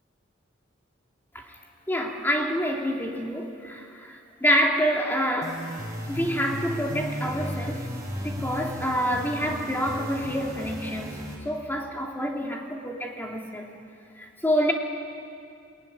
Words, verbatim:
Yeah, I do agree with you that uh, uh, we have to protect ourselves because uh, we have blocked our real connections. So first of all, we have to protect ourselves. So